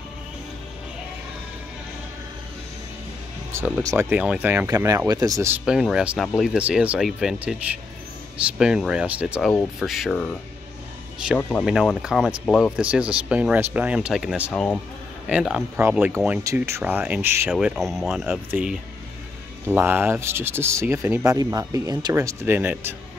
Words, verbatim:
So it looks like the only thing I'm coming out with is this spoon rest, and I believe this is a vintage spoon rest. It's old for sure. So y'all can let me know in the comments below if this is a spoon rest, but I am taking this home, and I'm probably going to try and show it on one of the lives just to see if anybody might be interested in it.